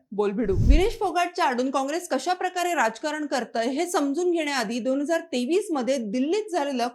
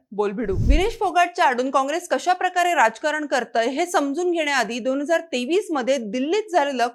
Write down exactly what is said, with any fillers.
बोलभिडू. विनेश फोगाटच्या आडून काँग्रेस कशा प्रकारे राजकारण करतंय हे समजून घेण्याआधी दोन हजार तेवीस मध्ये दिल्लीत झालेलं